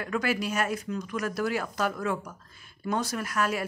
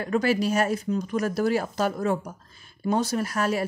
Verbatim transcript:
ربع النهائي من بطولة دوري أبطال أوروبا الموسم الحالي